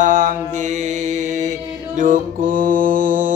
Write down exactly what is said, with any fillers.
hidupku.